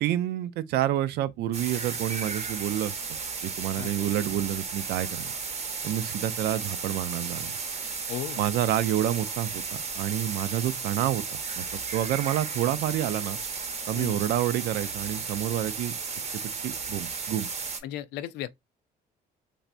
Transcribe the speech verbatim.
तीन ते चार वर्षापूर्वी अगर कोणी माझ्याशी बोललं असतं, की तुम्हाला काही उलट बोललं तर तुम्ही काय करणार? तर मी सीधा त्याला झापड मारणार जाणार. हो. माझा राग एवढा मोठा होता आणि माझा जो तणाव होता, मतलब तो अगर मला थोडाफारही आला ना, तर मी ओरडाओरडी करायचो आणि समोरवाल्याची पिटकी-पिटकी, बूम, बूम. म्हणजे लगेच व्यक्त